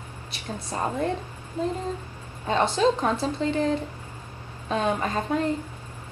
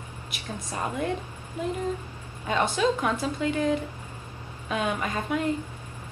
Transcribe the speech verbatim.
chicken salad later. I also contemplated, um, I have my